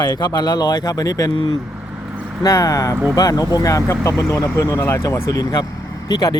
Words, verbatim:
ใช่ครับอันละร้อยครับอันนี้เป็นหน้าหมู่บ้านหนองบัวงามครับตำบลโนนอำเภอโนนนารายจังหวัดสุรินทร์ครับพิกัดอีก